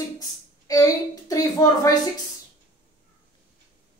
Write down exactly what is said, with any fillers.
six, eight, three, four, five, six.